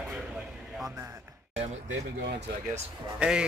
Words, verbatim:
on that. They've been going to, I guess, farm. Hey.